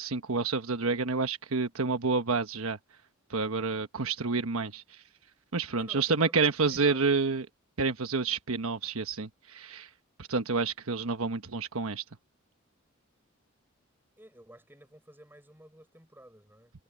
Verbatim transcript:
assim com o House of the Dragon eu acho que tem uma boa base já para agora construir mais. Mas pronto, eles também querem fazer uh, querem fazer os spin-offs e assim. Portanto eu acho que eles não vão muito longe com esta. Eu acho que ainda vão fazer mais uma ou duas temporadas, não é?